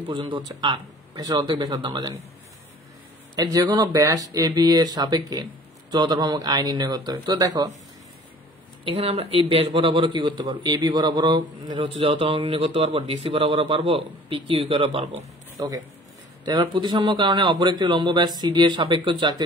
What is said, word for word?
পর্যন্ত হচ্ছে আর, ব্যাসের অর্ধেক ব্যাসার্ধ আমরা জানি। এর যে কোনো ব্যাস এ বি এর সাপেক্ষে জড়তার ভ্রামক আই নির্ণয় করতে হবে। তো দেখো এখানে আমরা এই ব্যাস বরাবর কি করতে পারবো, এ বি বরাবর হচ্ছে জড়তার ভ্রামক নির্ণয় করতে পারবো, ডিসি বরাবর পারবো, পি কিউ করে পারবো। ওকে, তো এবার প্রতিসাম্য কারণে অপর একটি লম্ব ব্যাস সিডি এর সাপেক্ষে